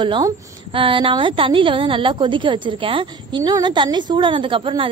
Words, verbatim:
நான் வந்து தண்ணியில வந்து நல்லா கொதிக்க வச்சிருக்கேன். இன்னொன்னு தண்ணி சூடானதுக்கு அப்புறம் நான்